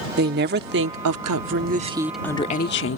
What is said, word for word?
They never think of covering the feet under any change.